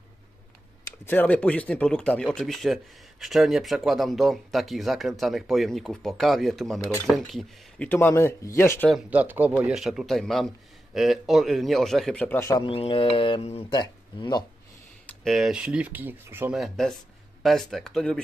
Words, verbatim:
I co ja robię później z tymi produktami? Oczywiście szczelnie przekładam do takich zakręcanych pojemników po kawie. Tu mamy rodzynki i tu mamy jeszcze dodatkowo, jeszcze tutaj mam e, o, nie orzechy, przepraszam, e, te, no, e, śliwki suszone bez pestek. Kto nie lubi